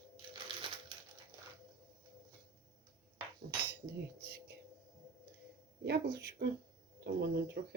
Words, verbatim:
Ось, дивіться. Яблучко, там воно трохи